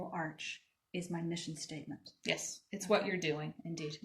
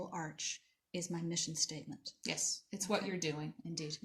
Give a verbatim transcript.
arch is my mission statement. Yes, it's okay. What you're doing, indeed.